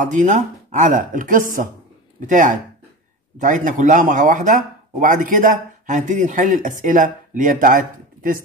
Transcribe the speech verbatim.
بعضينا على القصه بتاعت بتاعتنا كلها مره واحده، وبعد كده هنبتدي نحل الاسئله اللي هي بتاعت تيست